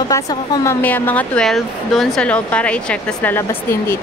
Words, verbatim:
Papasok ako mamaya mga twelve doon sa loob para i-check, tas lalabas din dito.